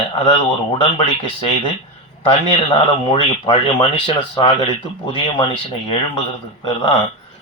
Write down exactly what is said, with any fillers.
அதாவது ஒரு உடன்படிக்கை செய்து தண்ணீரினால் மூழ்கி பழைய மனுஷனை சாகடித்து புதிய மனுஷனை எழும்புகிறதுக்கு பேர் தான்